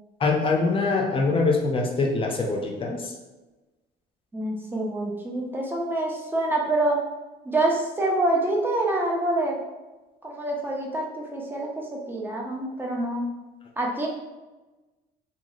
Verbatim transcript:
¿Al- ¿Alguna, alguna vez jugaste las cebollitas? La cebollita, eso me suena, pero yo cebollita era algo de, como de fueguitos artificiales que se tiraban, pero no. Aquí